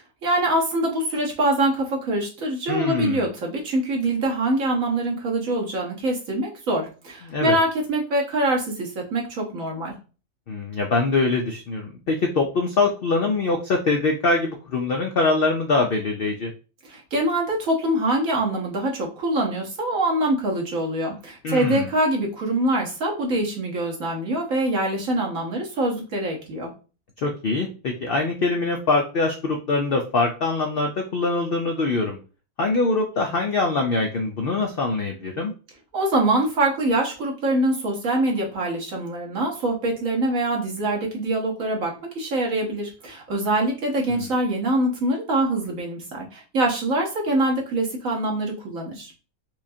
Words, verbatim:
Yani, aslında bu süreç bazen kafa karıştırıcı Hımm. olabiliyor tabii. Çünkü dilde hangi anlamların kalıcı olacağını kestirmek zor. Evet. Merak etmek ve kararsız hissetmek çok normal. Hımm. Ya, ben de öyle düşünüyorum. Peki toplumsal kullanım mı yoksa T D K gibi kurumların kararları mı daha belirleyici? Genelde toplum hangi anlamı daha çok kullanıyorsa o anlam kalıcı oluyor. Hımm. T D K gibi kurumlarsa bu değişimi gözlemliyor ve yerleşen anlamları sözlüklere ekliyor. Çok iyi. Peki aynı kelimenin farklı yaş gruplarında farklı anlamlarda kullanıldığını duyuyorum. Hangi grupta hangi anlam yaygın? Bunu nasıl anlayabilirim? O zaman farklı yaş gruplarının sosyal medya paylaşımlarına, sohbetlerine veya dizilerdeki diyaloglara bakmak işe yarayabilir. Özellikle de Hımm. gençler yeni anlatımları daha hızlı benimser. Yaşlılarsa genelde klasik anlamları kullanır.